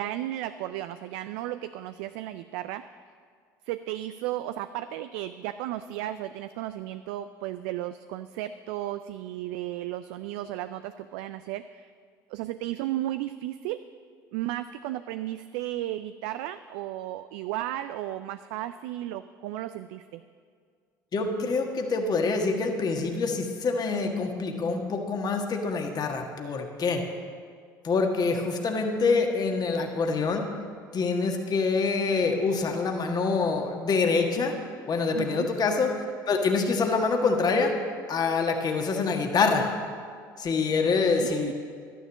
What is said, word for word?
ya en el acordeón, o sea, ya no lo que conocías en la guitarra, se te hizo, o sea, aparte de que ya conocías o tenías conocimiento pues de los conceptos y de los sonidos o las notas que pueden hacer, o sea, se te hizo muy difícil, más que cuando aprendiste guitarra, o igual, o más fácil, o cómo lo sentiste. Yo creo que te podría decir que al principio sí se me complicó un poco más que con la guitarra. ¿Por qué? Porque justamente en el acordeón tienes que usar la mano derecha, bueno, dependiendo de tu caso, pero tienes que usar la mano contraria a la que usas en la guitarra. Si eres, si